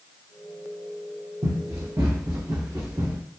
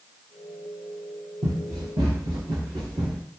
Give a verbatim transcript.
(no speech)